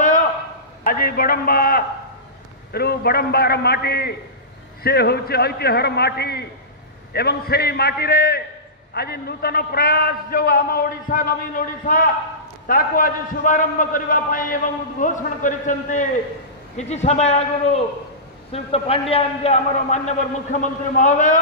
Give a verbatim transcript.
आज बड़म्बा रु बड़म्बार माटी से होचे ऐतिह्यर माटी एवं से माटी रे आज नूतन प्रयास जो आम ओडिशा नवीन ओडिशा ताको आज शुभारंभ करने एवं उद्घोषण करिसेंते किछि समय आगु श्रीयुक्त पांड्यान जे आमर माननीय मुख्यमंत्री महोदय।